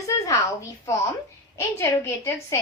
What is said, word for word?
This is how we form interrogative sentences.